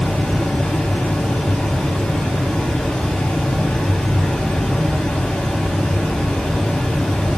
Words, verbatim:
(no speech)